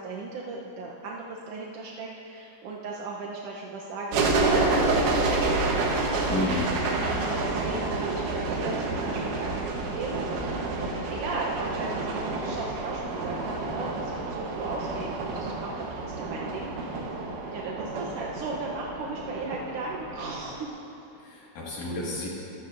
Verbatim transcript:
dahintere da anderes dahinter steckt und dass auch, wenn ich zum Beispiel was sage Mhm. Egal, das habe ich auch schon gesagt habe, ne, das wird so und so ausgehen und das macht doch trotzdem mein Ding. Ja, dann ist das halt so und danach komme ich bei ihr halt wieder angekommen. Absolut, also sie